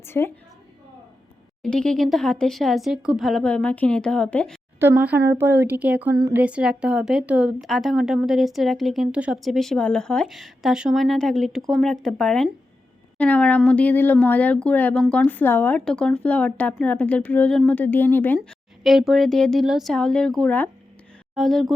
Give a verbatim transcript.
আছে। এটিকে কিন্তু হাতের সাহায্যে খুব ভালোভাবে মাখিয়ে নিতে হবে। তো মাখানোর পর ওইটিকে এখন রেস্টে রাখতে হবে। তো আধা ঘন্টার মধ্যে রেস্টে রাখলে কিন্তু সবচেয়ে বেশি ভালো হয়। তার সময় না থাকলে একটু কম রাখতে পারেন। এখানে আমার আম্মু দিয়ে দিল ময়দার গুঁড়া এবং কর্নফ্লাওয়ার। তো কর্নফ্লাওয়ারটা আপনারা আপনাদের প্রয়োজন মতো দিয়ে নেবেন। এরপরে দিয়ে দিল চাউলের গুঁড়া। চাউলের গুঁড়া